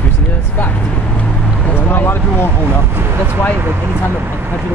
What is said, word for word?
That's fact. That's well, why, a lot of people won't own up to it. That's why, like, anytime a country